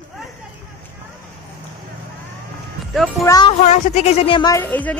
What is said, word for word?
তো পুৰা সৰস্বতী কেইজনী আমাৰ এইজনী